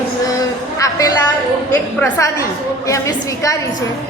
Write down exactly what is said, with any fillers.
આપેલા એક પ્રસાદી એ અમે સ્વીકારી છે.